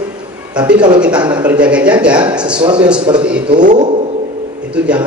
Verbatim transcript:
Tapi kalau kita anak berjaga-jaga, sesuatu yang seperti itu, itu jangan